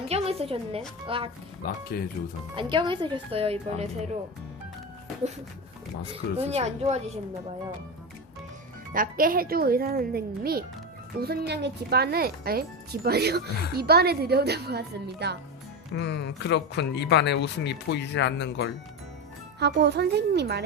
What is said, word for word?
안경을 쓰셨네. 으악. 낫게 해줘 우선. 안경을 쓰셨어요 이번에 아, 새로. 마스크를 눈이 안 좋아지셨나봐요. 낫게 해줘 의사 선생님이 우순 양의 집안을 에? 집안이요? 입안에 들여다보았습니다. 음 그렇군. 입안에 웃음이 보이지 않는 걸 하고 선생님이 말했